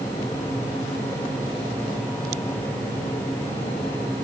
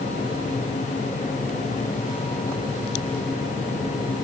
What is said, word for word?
(no speech)